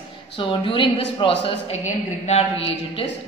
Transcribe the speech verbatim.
So during this process again Grignard reagent is